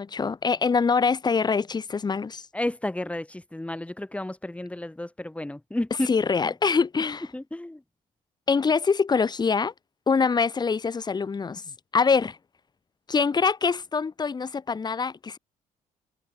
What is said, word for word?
Ocho. E- En honor a esta guerra de chistes malos. Esta guerra de chistes malos. Yo creo que vamos perdiendo las dos, pero bueno. Sí, real. En clase de psicología, una maestra le dice a sus alumnos, a ver, quien crea que es tonto y no sepa nada, que se